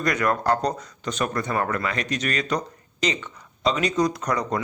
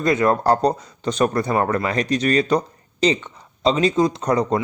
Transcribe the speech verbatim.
કે જવાબ આપો. તો સૌપ્રથમ આપણે માહિતી જોઈએ તો એક અગ્નિકૃત ખડકોના